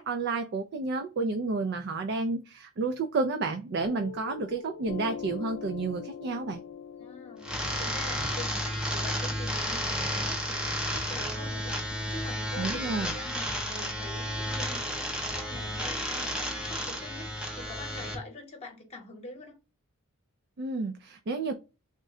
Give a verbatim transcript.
online của cái nhóm của những người mà họ đang nuôi thú cưng á bạn, để mình có được cái góc nhìn đa chiều hơn từ nhiều người khác nhau á bạn. Đúng rồi. Gợi luôn cho bạn cái cảm hứng đấy luôn không? Ừm, nếu như